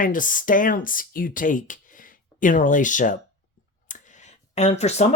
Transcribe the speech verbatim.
kind of stance you take in a relationship. And for some